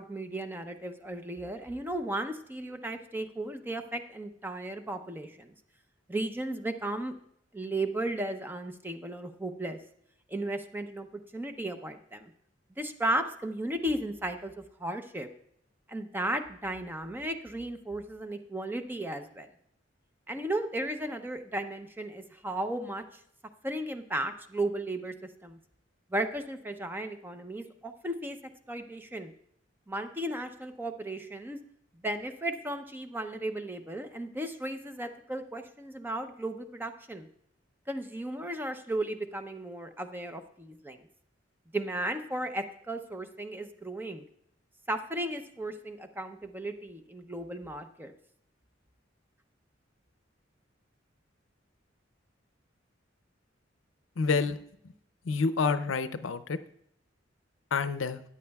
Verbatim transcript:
media narratives earlier. And you know, once stereotypes take hold, they affect entire populations. Regions become labeled as unstable or hopeless. Investment and opportunity avoid them. This traps communities in cycles of hardship. And that dynamic reinforces inequality as well. And you know, there is another dimension is how much suffering impacts global labor systems. Workers in fragile economies often face exploitation. Multinational corporations benefit from cheap, vulnerable labor, and this raises ethical questions about global production. Consumers are slowly becoming more aware of these links. Demand for ethical sourcing is growing. Suffering is forcing accountability in global markets. Well, you are right about it. And uh,